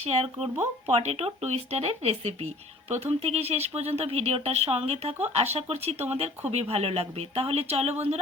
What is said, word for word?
Share করব potato টুইস্টারের recipe. প্রথম থেকে শেষ পর্যন্ত ভিডিওটার সঙ্গে থাকো, আশা করছি তোমাদের খুবই ভালো লাগবে। তাহলে চলো বন্ধুরা